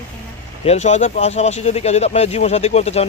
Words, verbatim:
এর সহায়তার পাশাপাশি যদি কেউ যদি আপনার জীবনসাথী করতে চান